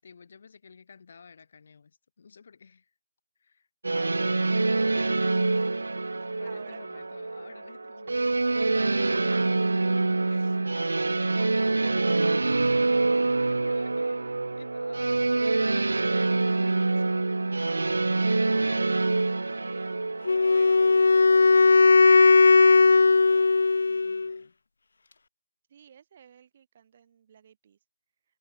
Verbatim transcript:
Tipo, yo pensé que el que cantaba era Kanye West. No sé por qué. Tipo, en este Ahora momento, ahora en este momento. Tipo, te juro que estaba escuchando y no sé por qué. em, a ver, déjame pensar. Billie Eilish, ¿verdad? Ni idea. Sí, ese es el que canta en Black Eyed Peas.